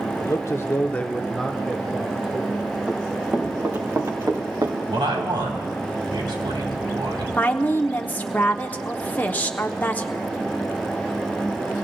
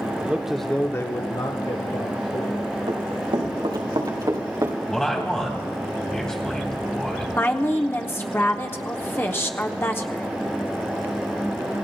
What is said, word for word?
looked as though they would not get back. What I want, he explained, was finely minced rabbit or fish are better.